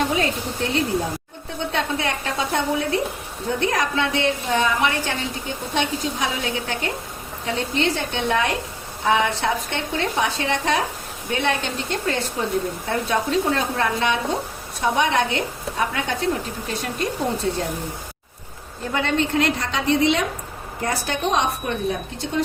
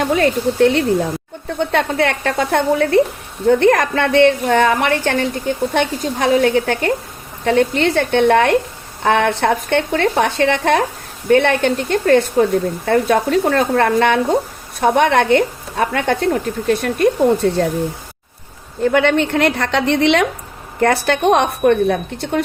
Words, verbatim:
বলে এইটুকু তেলই দিলাম। করতে করতে আপনাদের একটা কথা বলে দিই, যদি আপনাদের আমার এই চ্যানেলটিকে কোথায় কিছু ভালো লেগে থাকে তাহলে প্লিজ একটা লাইক আর সাবস্ক্রাইব করে পাশে রাখা বেল আইকনটিকে প্রেস করে দেবেন, কারণ যখনই কোনো রকম রান্না আনবো সবার আগে আপনার কাছে নোটিফিকেশনটি পৌঁছে যাবে। এবার আমি এখানে ঢাকা দিয়ে দিলাম, গ্যাসটাকেও অফ করে দিলাম। কিছুক্ষণ